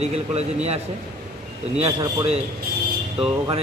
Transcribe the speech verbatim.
Medical কলেজে নিয়ে আসে। তো নিয়ে আসার পরে তো ওখানে